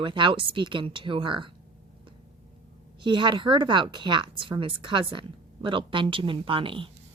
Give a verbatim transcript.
without speaking to her. He had heard about cats from his cousin, little Benjamin Bunny.